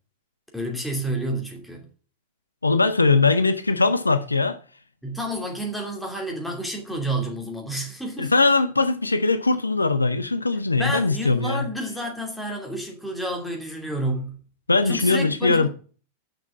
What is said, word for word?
Öyle bir şey söylüyordu çünkü. Onu ben söylüyorum. Belki benim fikrim çalmasın artık ya. E, tamam o zaman kendi aranızda halledin. Ben ışın kılıcı alacağım o zaman. E sen basit bir şekilde kurtuldun aradan. Işın kılıcı ne ya? Ben Ben de istiyorum yani. yıllardır zaten Serhan'a ışın kılıcı almayı düşünüyorum. Ben Çünkü düşünüyorum, sürekli başım düşünüyorum.